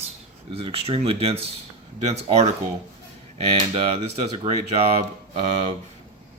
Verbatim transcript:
is an extremely dense dense article, and uh, this does a great job of